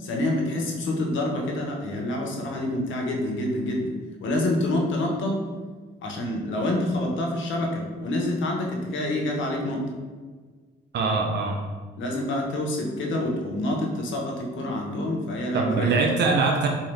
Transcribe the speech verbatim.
ثانيا بتحس بصوت الضربه كده، لا هي اللعبه الصراحه دي ممتعه جدا جدا جدا، ولازم تنط نطه عشان لو انت خبطتها في الشبكه ونزلت عندك انت كده ايه، جت عليك نقطه. اه اه. لازم بقى توصل كده وتقوم ناطط تسقط الكره عندهم، فهي لعبه طب رايقه. لعبت العاب